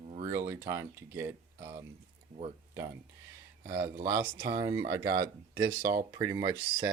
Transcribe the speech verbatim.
really time to get um, work done. Uh, the last time I got this all pretty much set